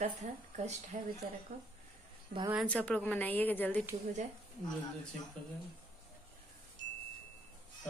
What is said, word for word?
कथा कष्ट है बेचारा को। भगवान से आप लोग मनाइए कि जल्दी ठीक हो जाए, जल्दी ठीक हो जाए।